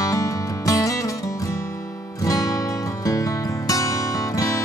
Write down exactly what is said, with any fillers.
(no speech)